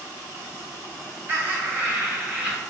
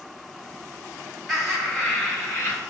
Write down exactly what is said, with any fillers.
(no speech)